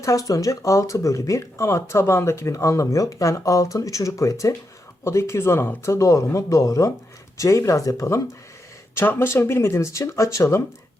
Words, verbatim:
ters dönecek altı bölü bir ama tabandaki birin anlamı yok. Yani altının üçüncü kuvveti. O da iki yüz on altı. Doğru mu? Doğru. C'yi biraz yapalım. Çarpma işlemi bilmediğimiz için açalım.